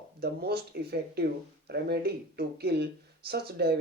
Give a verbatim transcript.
the most effective remedy to kill such